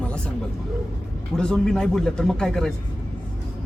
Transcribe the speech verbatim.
मला सांग बघ, पुढे जाऊन मी नाही बोलल्या तर मग काय करायचं?